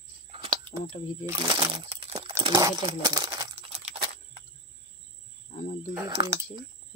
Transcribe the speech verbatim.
আমারটা ভিতরে দিয়ে আছে এই ঘেটে ফেলে আমার দুধই পেয়েছি।